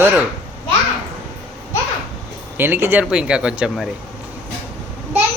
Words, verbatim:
ఎవరు వెనక్కి జరుపు ఇంకా కొంచెం మరి